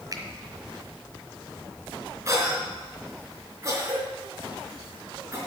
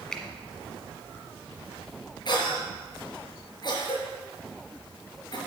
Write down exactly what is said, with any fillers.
(no speech)